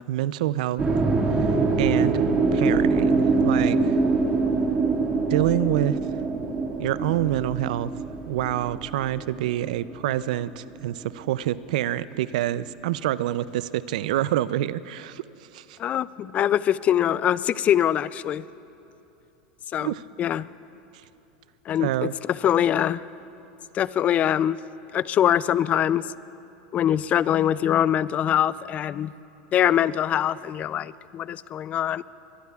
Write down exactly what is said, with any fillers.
mental health and parenting. Like, dealing with your own mental health while trying to be a present and supportive parent, because I'm struggling with this fifteen year old over here. Oh, I have a fifteen year old, uh, sixteen year old actually. So yeah, and so, it's definitely a, it's definitely um, a chore sometimes when you're struggling with your own mental health and their mental health, and you're like, what is going on?